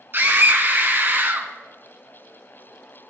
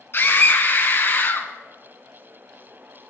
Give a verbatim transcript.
(no speech)